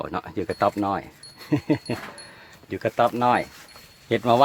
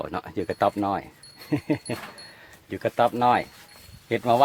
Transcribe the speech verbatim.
เนาะอยู่กระต๊อบน้อย อยู่กระต๊อบน้อยเห็ดมา